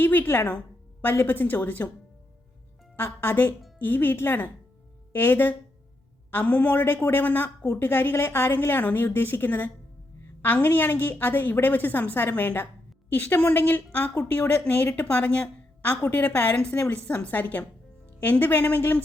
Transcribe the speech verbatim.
ഈ വീട്ടിലാണോ? വല്യപ്പച്ചൻ ചോദിച്ചു. അതെ, ഈ വീട്ടിലാണ്. ഏത്? അമ്മുമോളുടെ കൂടെ വന്ന കൂട്ടുകാരികളെ ആരെങ്കിലാണോ നീ ഉദ്ദേശിക്കുന്നത്? അങ്ങനെയാണെങ്കിൽ അത് ഇവിടെ വെച്ച് സംസാരം വേണ്ട. ഇഷ്ടമുണ്ടെങ്കിൽ ആ കുട്ടിയോട് നേരിട്ട് പറഞ്ഞ് ആ കുട്ടിയുടെ പാരൻസിനെ വിളിച്ച് സംസാരിക്കാം. എന്ത് വേണമെങ്കിലും